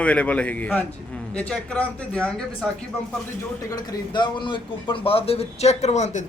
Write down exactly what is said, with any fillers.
Available ਹੈਗੀ ਹੈ। ਹਾਂਜੀ ਇਹ ਚੈੱਕ ਕਰਾਉਣ ਤੇ ਦਿਆਂਗੇ। ਵਿਸਾਖੀ ਬੰਪਰ ਦੀ ਜੋ ਟਿਕਟ ਖਰੀਦਦਾ ਉਹਨੂੰ ਇੱਕ ਕੂਪਨ ਬਾਅਦ ਦੇ ਵਿੱਚ ਚੈੱਕ ਕਰਵਾਉਣ ਤੇ